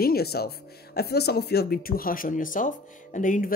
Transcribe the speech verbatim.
yourself. I feel some of you have been too harsh on yourself, and the universe